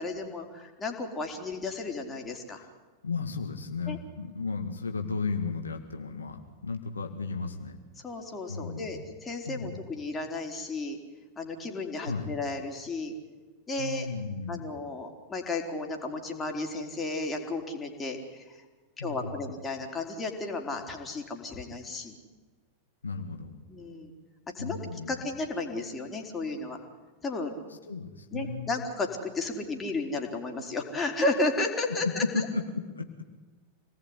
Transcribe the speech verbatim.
あれでも何個かはひねり出せるじゃないですか。まあそうですね。ね。まあそれがどういうものであっても、まあなんとかできますね。そうそうそう。で、先生も特にいらないし、あの気分で始められるし、で、うん。あの、毎回こうなんか持ち回りで先生役を決めて、今日はこれみたいな感じでやってれば、まあ楽しいかもしれないし。なるほど。うん。集まるきっかけになればいいんですよね、そういうのは。多分、そうですね、ね。何個か作ってすぐにビールになると思いますよ。